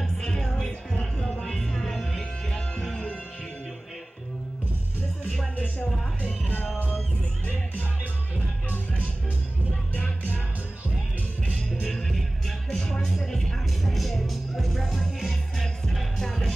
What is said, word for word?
skills that Roblox have. This is one to show off it, girls. The corset is accented with replicant